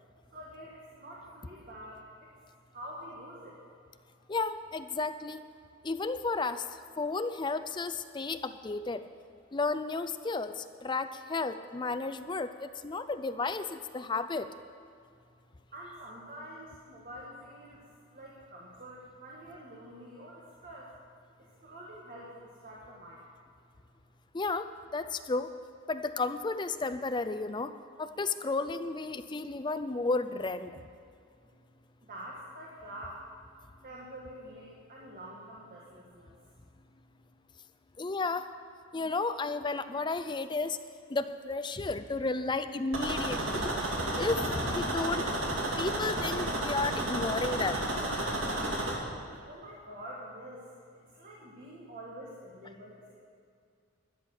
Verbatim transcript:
So again, it's not fully bad, it's how we use it. Yeah, exactly. Even for us, phone helps us stay updated, learn new skills, track health, manage work. It's not a device, it's the habit. And sometimes mobile feels like comfort when we are lonely or stressed. It slowly helps distract the mind. Yeah, that's true. But the comfort is temporary, you know. After scrolling, we feel even more drained. That's the trap, temporary relief and long-term restlessness. Yeah, you know, I when what I hate is the pressure to rely immediately. If we don't, people think we are ignoring them. Oh my god, yes. It's like being always available.